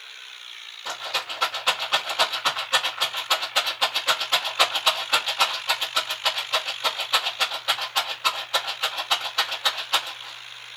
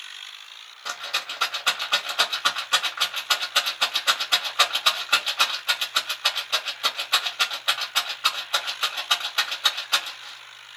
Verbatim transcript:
(no speech)